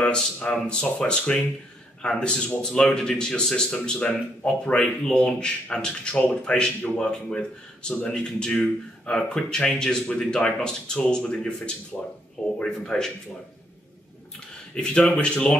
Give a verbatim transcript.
um, software screen, and this is what's loaded into your system to then operate, launch, and to control which patient you're working with. So then you can do uh, quick changes within diagnostic tools within your fitting flow or, or even patient flow. If you don't wish to launch